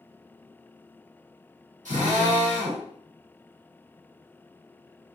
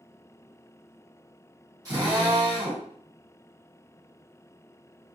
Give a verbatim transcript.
(no speech)